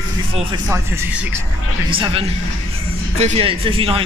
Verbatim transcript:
fifty-four, fifty-five, fifty-six, fifty-seven, fifty-eight, fifty-nine.